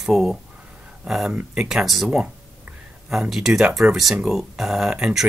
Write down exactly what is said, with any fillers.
four, um, it counts as a one. And you do that for every single uh, entry